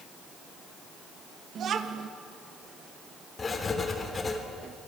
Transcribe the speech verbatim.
Yes.